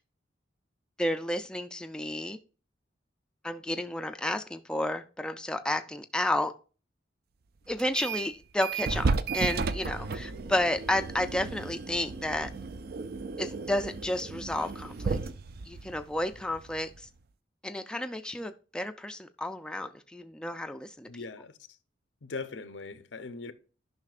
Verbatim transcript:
They're listening to me. I'm getting what I'm asking for, but I'm still acting out. Eventually, they'll catch on, and, you know, but I I definitely think that it doesn't just resolve conflicts. You can avoid conflicts, and it kinda makes you a better person all around if you know how to listen to people. Yes, definitely, uh, and you